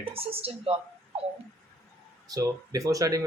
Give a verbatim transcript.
System lock home. So before starting